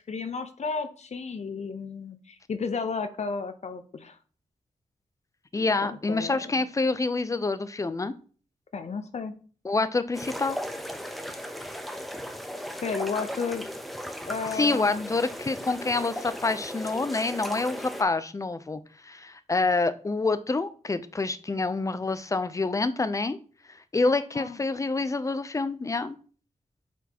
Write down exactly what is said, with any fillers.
preferia maus tratos, sim, e, e depois ela acaba, acaba por. Yeah. E, mas sabes quem é que foi o realizador do filme? Quem? Não sei. O ator principal. Quem? O ator. Uh... Sim, o ator que, com quem ela se apaixonou, né? Não é o rapaz novo. Uh, o outro, que depois tinha uma relação violenta, né? Ele é que ah. foi o realizador do filme. Yeah.